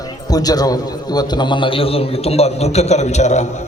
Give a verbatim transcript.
ಪೂಜ್ಯರು ಇವತ್ತು ನಮ್ಮನ್ನು ಅಗಲಿರುವುದು ನಮಗೆ ತುಂಬ ದುಃಖಕರ ವಿಚಾರ.